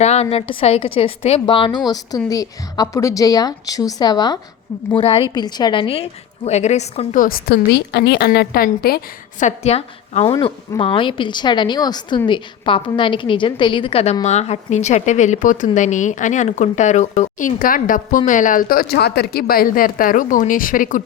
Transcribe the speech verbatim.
రా అన్నట్టు సైగ చేస్తే భాను వస్తుంది. అప్పుడు జయ చూసావా మురారి పిలిచాడని ఎగరేసుకుంటూ వస్తుంది అని అన్నట్టు అంటే సత్య అవును మావయ్య పిలిచాడని వస్తుంది, పాపం దానికి నిజం తెలియదు కదమ్మా, అట్నుంచి అట్టే వెళ్ళిపోతుందని అని అనుకుంటారు. ఇంకా డప్పు మేళాలతో జాతరకి బయలుదేరతారు భువనేశ్వరి కుటుంబం.